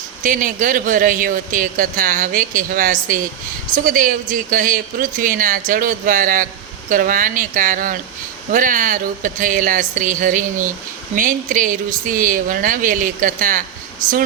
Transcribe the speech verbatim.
તેને ગર્ભ રહ્યો તે કથા હવે કહેવાશે. સુખદેવજી કહે, પૃથ્વીના જળો દ્વારા કરવાને કારણ વરાહરૂપ થયેલા શ્રી હરિની મૈત્રેય ઋષિએ વર્ણવેલી કથા સુણ